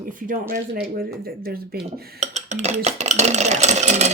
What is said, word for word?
If you don't resonate with it, there's a big, you just leave that